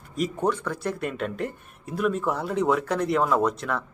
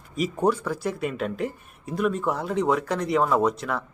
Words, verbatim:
ఈ కోర్స్ ప్రత్యేకత ఏంటంటే ఇందులో మీకు ఆల్రెడీ వర్క్ అనేది ఏమన్నా వచ్చినా